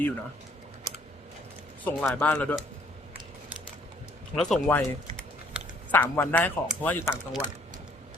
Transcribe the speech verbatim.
อยู่นะส่งหลายบ้านแล้วด้วยแล้วส่งไวสามวันได้ของเพราะว่าอยู่ต่างจังหวัด